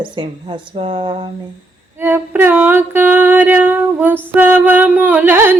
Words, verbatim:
Narasimhaswamy ప్రాకార ఉత్సవములను